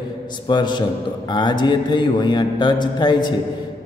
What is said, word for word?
સ્પર્શક. તો આ જે થયું અહીંયા ટચ થાય છે